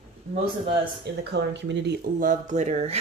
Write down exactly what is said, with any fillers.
most of us in the coloring community love glitter.